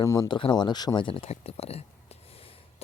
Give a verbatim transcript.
মন্ত্রখানা অনেক সময় যেন থাকতে পারে।